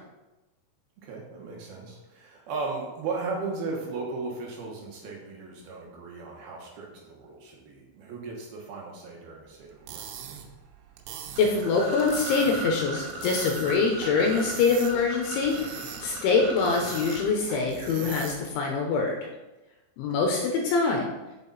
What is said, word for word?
Okay, that makes sense. Um, what happens if local officials and state leaders don't agree on how strict the rules should be? Who gets the final say during a state of emergency? If local and state officials disagree during a state of emergency, state laws usually say who has the final word. Most of the time,